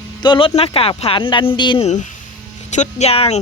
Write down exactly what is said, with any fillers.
ตัวรถหน้ากากผานดันดินชุดยาง